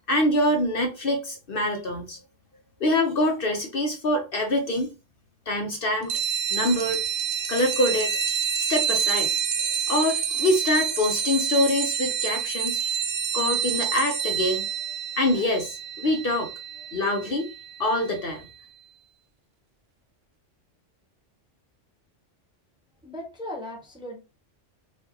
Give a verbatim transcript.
and your Netflix marathons. We have got recipes for everything, time stamped, numbered, color coded, step aside. Or we start posting stories with captions caught in the act again. And yes, we talk loudly all the time. Betrayal, absolute